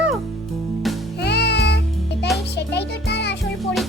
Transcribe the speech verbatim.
হ্যাঁ এটাই সেটাই তো তার আসল পরিচয়।